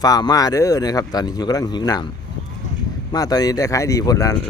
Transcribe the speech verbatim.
ฝ่ามาเด้อนะครับตอนนี้หิวกำลังหิวน้ำมาตอนนี้ได้ขายดีพดละ